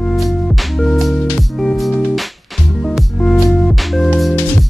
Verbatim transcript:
(no speech)